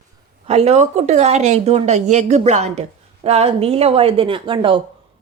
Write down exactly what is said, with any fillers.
hello കൂട്ടുകാരെ, ഇതുകൊണ്ടോ egg plant, നീല വഴുതിന് കണ്ടോ,